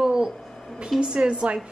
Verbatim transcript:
pieces like